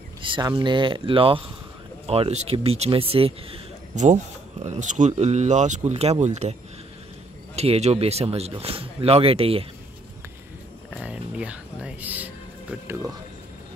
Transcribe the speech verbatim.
सामने लॉ और उसके बीच में से वो स्कूल, लॉ स्कूल क्या बोलते हैं, ठीक है जो भी समझ लो, लॉ गेट है ये। एंड या नाइस, गुड टू गो।